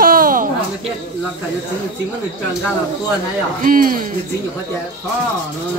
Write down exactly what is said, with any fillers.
哦。那个天，那感觉真的真的长大了多难呀。嗯。你真的好点好。